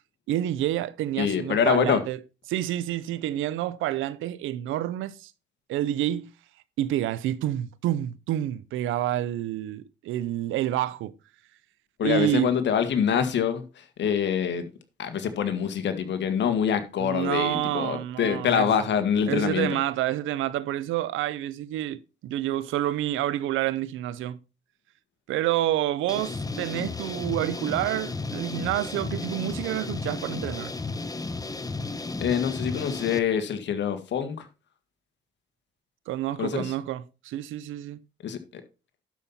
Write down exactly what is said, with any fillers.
Y el D J tenía así Y, unos pero era bueno. parlantes. Sí, sí, sí, sí, tenía unos parlantes enormes el D J y pegaba así, tum, tum, tum, pegaba el, el, el bajo. Porque a veces cuando Y te vas al gimnasio, eh, a veces pone música tipo que no muy acorde y no, tipo te, te no, la es, baja en el ese te entrenamiento. mata, ese te mata. Por eso hay veces que yo llevo solo mi auricular en el gimnasio. Pero vos tenés tu auricular en el gimnasio, ¿qué tipo de música escuchás para entrenar? Eh, no sé si conoces el género funk. Conozco, ¿Conoces? conozco. Sí, sí, sí, sí. Es, eh,